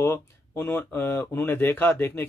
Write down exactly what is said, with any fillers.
उन्होंने उन्होंने देखा देखने